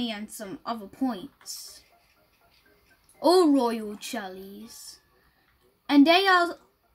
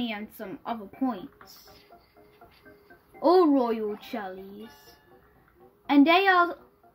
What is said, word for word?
and some other points. All royal jellies. And they are